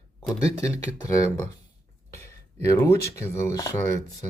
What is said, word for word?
куди тільки треба. І ручки залишаються